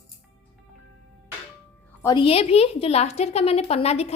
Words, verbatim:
और ये भी जो लास्ट ईयर का मैंने पन्ना दिखा